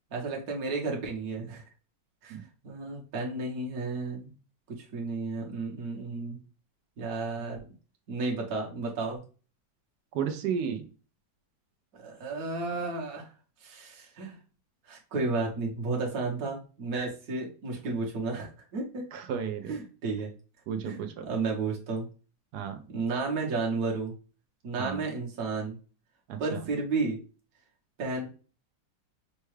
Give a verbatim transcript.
ऐसा लगता है मेरे घर पे नहीं है। पेन नहीं है, कुछ भी नहीं है। हम्म, हम्म, हम्म, यार नहीं बता, बताओ। कुर्सी। अ, कोई बात नहीं, बहुत आसान था। मैं इससे मुश्किल पूछूंगा। कोई नहीं। ठीक है। पूछो पूछो। अब मैं पूछता हूँ। हाँ। ना मैं जानवर हूँ, ना हाँ। मैं इंसान, पर अच्छा। फिर भी पहन